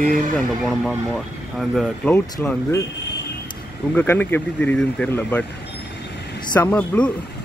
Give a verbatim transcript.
இங்கே அங்கே போனோமா அந்த க்ளவுட்ஸ்லாம் வந்து உங்கள் கண்ணுக்கு எப்படி தெரியுதுன்னு தெரியல, பட் செம ப்ளூ